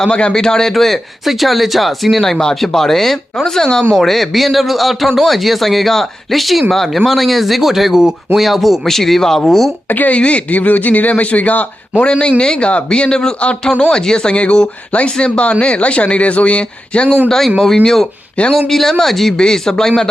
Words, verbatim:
အမကန်ပေးထားတဲ့အတွက်စိတ်ချလက်ချစီးနှင်းနိုင်မှာဖြစ်ပါတယ်နောက်နှစ်ဆယ့်ငါမော်တဲ့ B M W R တစ်ထောင်သုံးရာ G S ဆိုင်ကယ်ကလက်ရှိမှာမြန်မာနိုင်ငံဈေးကွက်ထဲကိုဝင်ရောက်ဖို့မရှိသေးပါဘူးအကယ်၍ဒီဗီဒီယိုကြည့်နေတဲ့မိတ်ဆွေကမော်ဒယ်နိုင်နဲ့က B M W R တစ်ထောင်သုံးရာ G S ဆိုင်ကယ်ကိုလိုင်စင်ပါနဲ့လိုက်ရှာနေတယ်ဆိုရင်ရန်ကုန်တိုင်းမော်ဘီမြို့ရန်ကုန်ပြည်လမ်းမကြီးဘေး supply